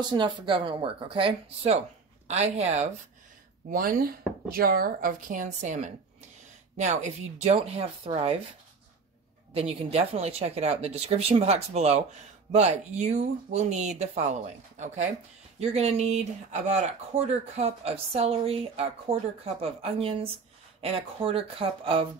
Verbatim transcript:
Close enough for government work, okay? So, I have one jar of canned salmon. Now, if you don't have Thrive, then you can definitely check it out in the description box below. But you will need the following, okay? You're going to need about a quarter cup of celery, a quarter cup of onions, and a quarter cup of